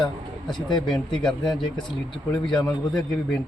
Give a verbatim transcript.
ਅਸੀਂ ਤਾਂ ਇਹ ਬੇਨਤੀ ਕਰਦੇ ਹਾਂ, ਜੇ ਕਿਸੇ ਲੀਡਰ ਕੋਲੇ ਵੀ ਜਾਵਾਂਗੇ ਉਹਦੇ ਅੱਗੇ ਵੀ ਬੇਨਤੀ